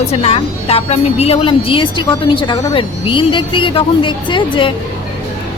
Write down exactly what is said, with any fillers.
বলছে না। তারপর আমি বিলে বললাম জিএসটি কত নিচ্ছে টাকা, তবে বিল দেখতে গিয়ে তখন দেখছে যে